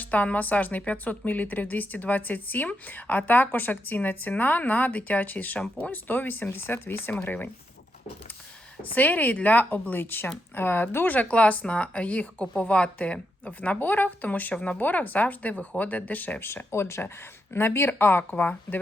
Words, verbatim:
Штан масажний п'ятсот мілілітрів двісті двадцять сім, а також акційна ціна на дитячий шампунь сто вісімдесят вісім гривень. Серії для обличчя. Дуже класно їх купувати в наборах, тому що в наборах завжди виходить дешевше. Отже, набір Аква